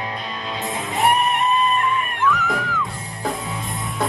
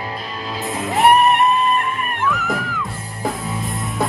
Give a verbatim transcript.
(no speech)